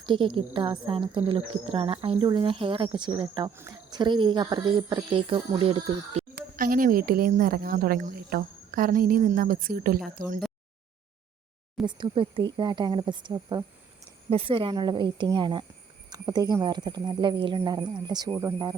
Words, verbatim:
ലിപ്സ്റ്റിക്കൊക്കെ ഇട്ട അവസാനത്തിൻ്റെ ലുക്ക് ഇത്രയാണ്. അതിൻ്റെ ഉള്ളിൽ ഞാൻ ഹെയർ ഒക്കെ ചെയ്ത് കേട്ടോ, ചെറിയ രീതിക്ക് അപ്പുറത്തേക്ക് ഇപ്പുറത്തേക്ക് മുടിയെടുത്ത് കിട്ടി. അങ്ങനെ വീട്ടിൽ നിന്ന് ഇറങ്ങാൻ തുടങ്ങി കേട്ടോ, കാരണം ഇനി നിന്നാൽ ബസ് കിട്ടില്ലാത്തതുകൊണ്ട്. ബസ് സ്റ്റോപ്പ് എത്തി, ഇതാട്ടെ ഞങ്ങളുടെ ബസ് സ്റ്റോപ്പ്. ബസ് വരാനുള്ള വെയിറ്റിംഗ് ആണ്. അപ്പോഴത്തേക്കും വേറെ തൊട്ട് നല്ല വെയിലുണ്ടായിരുന്നു, നല്ല ചൂടുണ്ടായിരുന്നു.